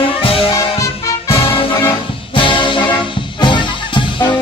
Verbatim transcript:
(no speech)